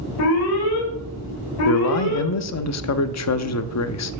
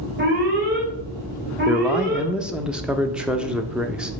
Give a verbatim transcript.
We rely in this undiscovered treasures of grace